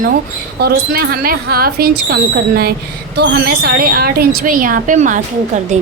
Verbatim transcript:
नौ और उसमें हमें हाफ इंच कम करना है, तो हमें साढ़े आठ इंच पे यहाँ पे मार्किंग कर देनी।